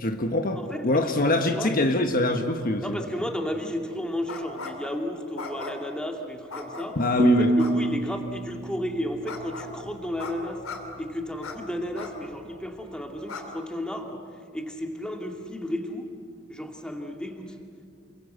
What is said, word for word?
Je ne comprends pas. En fait, ou alors qu'ils sont allergiques, tu sais qu'il y a des gens qui sont allergiques aux fruits aussi. Non, parce que moi dans ma vie j'ai toujours mangé genre des yaourts ou à l'ananas ou des trucs comme ça. Ah oui, ouais. Le goût il est grave édulcoré et en fait quand tu croques dans l'ananas et que t'as un goût d'ananas mais genre hyper fort, t'as l'impression que tu croques un arbre et que c'est plein de fibres et tout, genre ça me dégoûte.